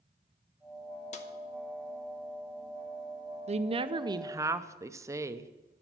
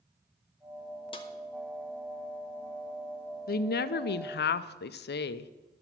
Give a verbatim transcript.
They never mean half they say.